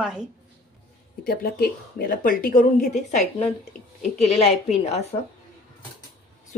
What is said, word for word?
आहे. इथे आपला केक मी याला पलटी करून घेते. साईडनं एक केलेला आहे पिन असं.